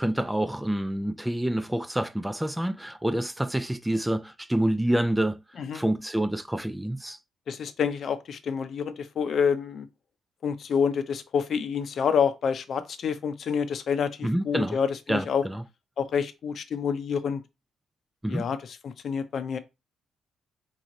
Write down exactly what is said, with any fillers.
Könnte auch 'n Tee, 'ne Fruchtsaft, 'n Wasser sein oder ist es tatsächlich diese stimulierende Mhm. Funktion des Koffeins? Das ist, denke ich, auch die stimulierende Fu ähm, Funktion de des Koffeins, ja, oder auch bei Schwarztee funktioniert das relativ Mhm, gut, ja. genau. Das finde ich Ja, auch genau. auch recht gut stimulierend. Mhm. Ja, das funktioniert bei mir.